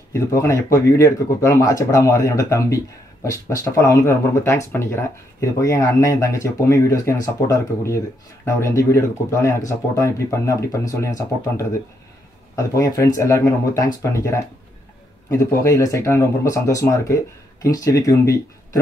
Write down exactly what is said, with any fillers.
இது போக நான் எப்போ வீடியோ எடுக்க கூப்பிட்டாலும் மாச்சப்படாமல் வரது என்னோட தம்பி. ஃபஸ்ட் ஃபஸ்ட் ஆஃப் ஆல் அவனுக்கு ரொம்ப ரொம்ப தேங்க்ஸ் பண்ணிக்கிறேன். இது போக எங்கள் அண்ணன் என் தங்கச்சி எப்போவுமே வீடியோஸ்க்கு எனக்கு சப்போர்ட்டாக இருக்கக்கூடியது. நான் ஒரு எந்த வீடியோ எடுக்க கூப்பிட்டாலும் எனக்கு சப்போர்ட்டாக இப்படி பண்ணு அப்படி பண்ணு சொல்லி எனக்கு சப்போர்ட் பண்ணுறது. அது போக என் ஃப்ரெண்ட்ஸ் எல்லாருக்குமே ரொம்ப தேங்க்ஸ் பண்ணிக்கிறேன். இது போக இதில் செக்டாக ரொம்ப ரொம்ப சந்தோஷமாக இருக்குது. Kings TV கியூன்பி